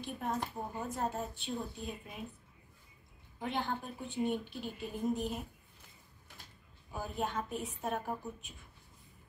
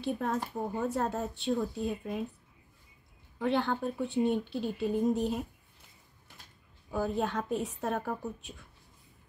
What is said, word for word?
की प्राइस बहुत ज़्यादा अच्छी होती है फ्रेंड्स। और यहाँ पर कुछ नीट की डिटेलिंग दी है और यहाँ पे इस तरह का कुछ